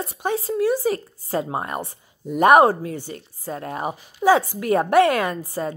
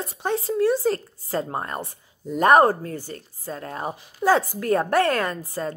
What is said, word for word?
"Let's play some music," said Miles. "Loud music," said Al. "Let's be a band," said